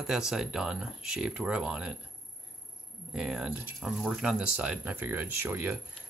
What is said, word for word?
got that side done, shaped where I want it. And I'm working on this side, and I figured I'd show you